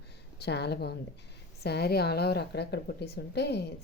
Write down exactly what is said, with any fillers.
చాలా బాగుంది sari all over అక్కడక్కడ కుట్టేసి ఉంటే